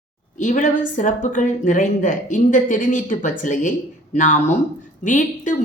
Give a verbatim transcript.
இவ்வளவு சிறப்புகள் நிறைந்த இந்த திருநீற்று பச்சிலையை நாமும் வீட்டு